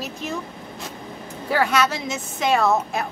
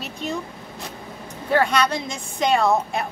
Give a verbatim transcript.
with you. They're having this sale at